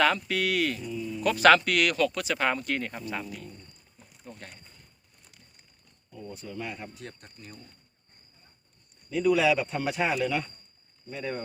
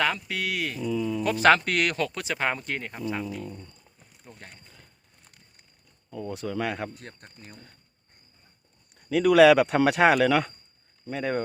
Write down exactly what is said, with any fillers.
สามปีครบสามปีหกพฤษภาเมื่อกี้นี่ครับสามปีลูกใหญ่โอ้สวยมากครับเทียบจากนิ้วนี่ดูแลแบบธรรมชาติเลยเนาะไม่ได้